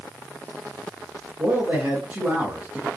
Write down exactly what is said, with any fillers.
Oil, they had two hours to